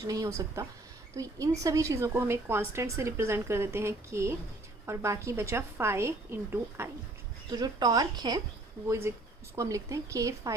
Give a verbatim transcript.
नहीं हो सकता। तो इन सभी चीज़ों को हम एक कांस्टेंट से रिप्रेजेंट कर देते हैं के, और बाकी बचा फाई इंटू आई। तो जो टॉर्क है वो इज उसको हम लिखते हैं के फाई